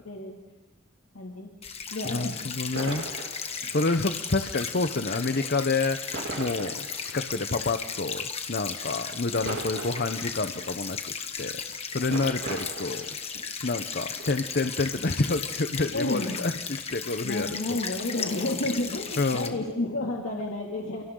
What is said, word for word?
感じで、なるほどね。それ確かにそうですよね。アメリカでもう近くでパパッとなんか無駄なそういうご飯時間とかもなくって、それに慣れてるとなんかてんてんてんってなっちゃうんですよね。日本に帰ってきてゴルフやると。うん。